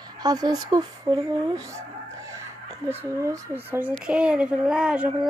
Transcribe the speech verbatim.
Rafa, desculpa, depois você quer, ele falou lá, já falou